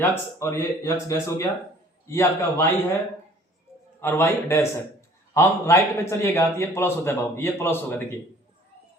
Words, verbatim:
x और ये x dash हो गया, ये आपका y है और y डैश है। हम राइट में चलिएगा तो ये प्लस होता है बाबू, ये प्लस होगा, देखिए